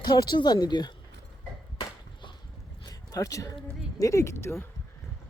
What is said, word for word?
Tarçın zannediyor. Tarçın. Nereye gitti o?